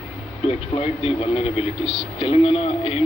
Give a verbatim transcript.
to exploit the vulnerabilities. Telangana aims